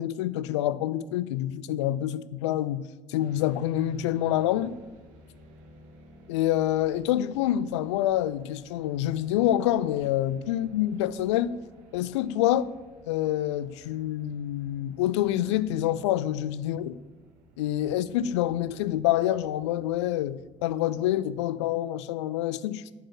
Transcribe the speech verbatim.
des trucs, toi tu leur apprends des trucs, et du coup, tu sais, il y a un peu ce truc-là où, tu sais, où vous apprenez mutuellement la langue. Et, euh, et toi, du coup, enfin, moi, là, question jeux vidéo encore, mais euh, plus personnel, est-ce que toi, euh, tu autoriserais tes enfants à jouer aux jeux vidéo? Et est-ce que tu leur mettrais des barrières, genre en mode, ouais, euh, t'as le droit de jouer, mais pas autant, machin, machin. Est-ce que tu